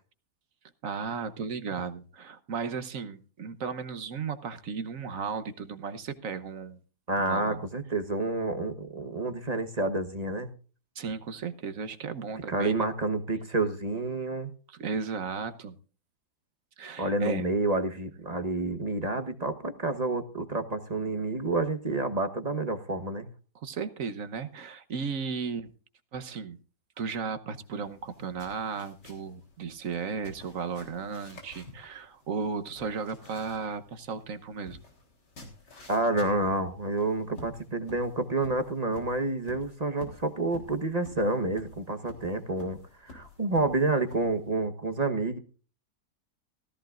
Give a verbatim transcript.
Ah, tô ligado. Mas assim, um- pelo menos uma partida, um round e tudo mais, você pega um, Ah, com uma... certeza. Um, um, uma diferenciadazinha, né? Sim, com certeza. Acho que é bom Ficar ali também, né? marcando um pixelzinho, Exato. olha no É, meio, ali, vi- ali mirado e tal, para caso u- ultrapasse um inimigo, a gente abata da melhor forma, né? com certeza, né? E, tipo assim, tu já participou de algum campeonato de C S ou Valorant? Ou tu só joga pra passar o tempo mesmo? Ah, não, não. Eu nunca participei de bem um campeonato, não, mas eu só jogo só por, por diversão mesmo, com passatempo, um, um hobby, né? Ali com, com, com os amigos.